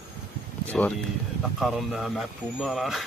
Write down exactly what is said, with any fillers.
يعني لا قارناها مع بوما راه